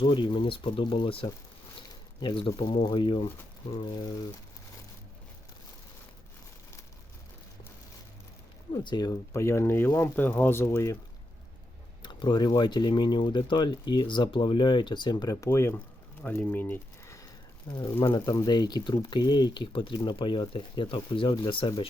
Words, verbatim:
зорі. Мені сподобалося, як з допомогою е, ну, цієї паяльної лампи газової прогрівають алюмінієву деталь і заплавляють оцим припоєм алюміній. У мене там деякі трубки є, яких потрібно паяти. Я так взяв для себе,